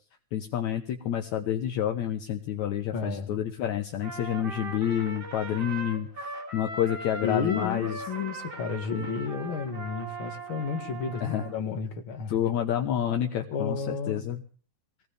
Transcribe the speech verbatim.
Principalmente começar desde jovem, um incentivo ali já faz É. toda a diferença, nem que seja num gibi, num quadrinho, numa coisa que agrade mais. Isso, isso, cara. Gibi, eu lembro. Minha infância foi muito gibi da Turma da Mônica, cara. Turma da Mônica, com Pô, certeza.